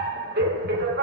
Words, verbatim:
(no speech)